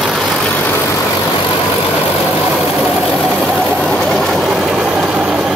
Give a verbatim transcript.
(no speech)